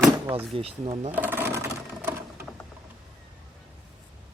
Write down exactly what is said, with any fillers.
vazgeçtin ondan?